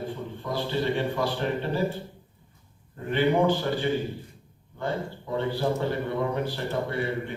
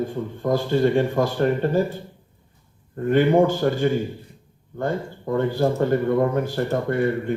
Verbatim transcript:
First is again faster internet, remote surgery, like for example in government set up a